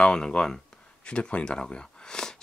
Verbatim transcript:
나오는 건 휴대폰이더라고요.